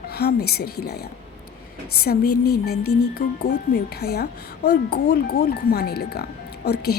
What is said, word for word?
हाँ मैं सिर हिलाया। समीर ने नंदिनी को गोद में उठाया और गोल गोल घुमाने लगा और कह